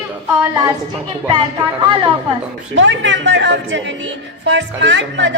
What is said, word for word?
a lasting impact on all of us. Board member of Janani for Smart Mother.